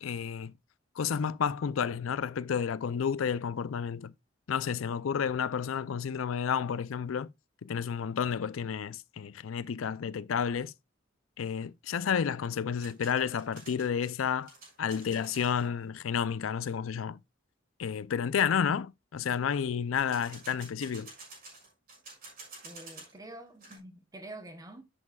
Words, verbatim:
eh, cosas más, más puntuales, ¿no? Respecto de la conducta y el comportamiento. No sé, se me ocurre una persona con síndrome de Down, por ejemplo, que tienes un montón de cuestiones eh, genéticas detectables. Eh, ya sabes las consecuencias esperables a partir de esa alteración genómica, no sé cómo se llama. Eh, pero en TEA no, ¿no? O sea, no hay nada tan específico. Eh, creo, creo que no.